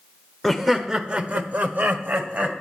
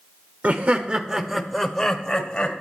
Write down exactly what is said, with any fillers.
(no speech)